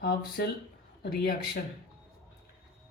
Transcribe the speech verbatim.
half cell reaction.